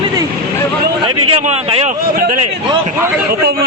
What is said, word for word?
Ay, bigyan mo nga kayo. Sandali. Upo mo.